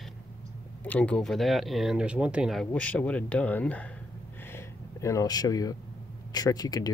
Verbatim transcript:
and go over that. And there's one thing I wish I would have done, and I'll show you a trick you could do.